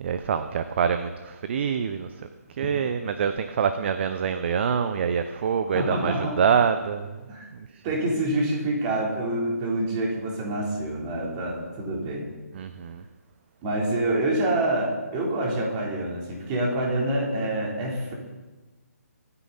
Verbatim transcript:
E aí falam que Aquário é muito frio e não sei o quê, mas aí eu tenho que falar que minha Vênus é em Leão, e aí é fogo, aí dá uma ajudada. Tem que se justificar pelo, pelo dia que você nasceu, né? Tá tudo bem. Uhum. Mas eu, eu já. Eu gosto de aquariano, assim, porque aquariano é, é, é frio.